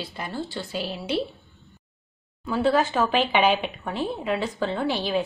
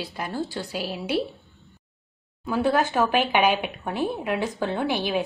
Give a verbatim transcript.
ఇస్తాను చూసేయండి। ముందుగా స్టవ్ పై కడాయి పెట్టుకొని రెండు స్పూన్లు నెయ్యి వేసుకోండి।